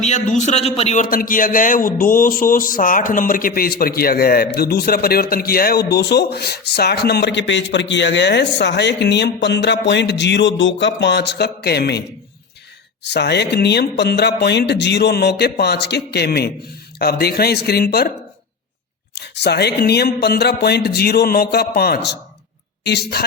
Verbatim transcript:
भैया दूसरा जो परिवर्तन किया गया है वो दो सौ साठ नंबर के पेज पर किया गया है। जो दूसरा परिवर्तन किया है वो दो सौ साठ नंबर के पेज पर किया गया है। सहायक नियम पंद्रह पॉइंट जीरो दो का पांच का क में, सहायक नियम पंद्रह पॉइंट जीरो नौ के पांच के क में आप देख रहे हैं स्क्रीन पर। सहायक नियम पंद्रह पॉइंट जीरो नौ का पांच, स्थायी